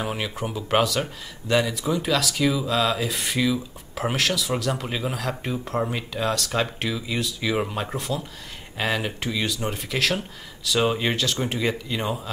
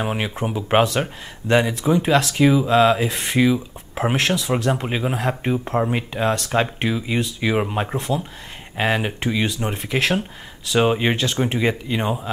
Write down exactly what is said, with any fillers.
on your Chromebook browser, then it's going to ask you uh, a few permissions. For example, you're going to have to permit uh, Skype to use your microphone and to use notification. So you're just going to get, you know,